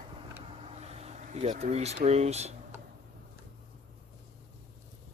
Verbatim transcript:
You got three screws.